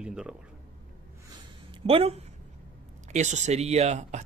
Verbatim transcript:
Lindo revólver. Bueno, eso sería hasta